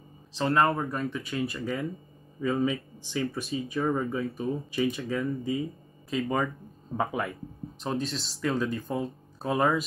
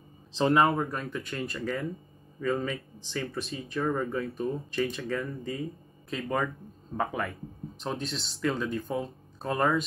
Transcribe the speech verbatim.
So now we're going to change again. We'll make same procedure. We're going to change again the keyboard backlight. So this is still the default colors.